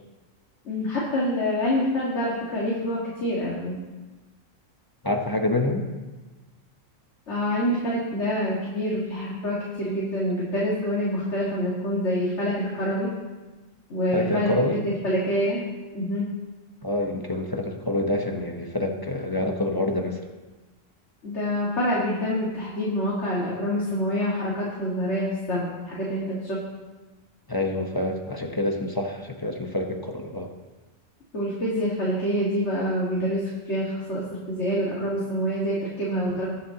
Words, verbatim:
إمم، حتى ال علم النفس ده على فكرة ليه فروع كتير أوي. عارفة حاجة منهم؟ آه، علم الفلك ده كبير وفيه ح فروع كتير جدًا، بتدرس جوانب مختلفة من الكون زي الفلك الكروي فلك وفلك الكروي؟ الفيزيا الفلكية. اهم. اه يمكن الفلك الكروي ده عشان يعني فلك له علاقة بالأرض مثلا. ده فرق بيهتم بتحديد مواقع الأجرام السماوية وحركاتها الظاهرية في السما، الحاجات اللي أنت بتشوفها. أيوة فعشان كده اسمه صح، عشان كده اسمه الفلك الكروي اه. والفيزيا الفلكية دي بقى بيدرسوا فيها الخصائص الفيزيائية للأجرام السماوية زي تركيبها وتردد